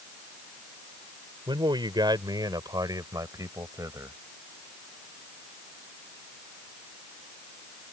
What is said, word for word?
When will you guide me and a party of my people thither?